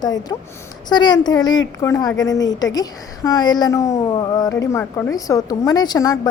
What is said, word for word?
ಇದ್ರು ಸರಿ ಅಂತ ಹೇಳಿ ಇಟ್ಕೊಂಡು ಹಾಗೇ ನೀಟಾಗಿ ಎಲ್ಲನೂ ರೆಡಿ ಮಾಡ್ಕೊಂಡ್ವಿ. ಸೊ ತುಂಬಾ ಚೆನ್ನಾಗಿ